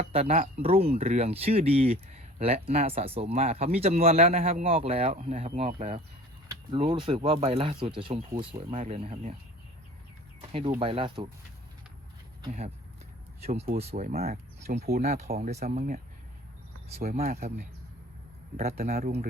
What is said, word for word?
รัตนรุ่งเรืองชื่อดีและน่าสะสมมากครับมีจำนวนแล้วนะครับงอกแล้วนะครับงอกแล้วรู้สึกว่าใบล่าสุดจะชมพูสวยมากเลยนะครับเนี่ยให้ดูใบล่าสุดนะครับชมพูสวยมากชมพูหน้าทองด้วยซ้ำมั้งเนี่ยสวยมากครับเนี่ยรัตนรุ่งเรือง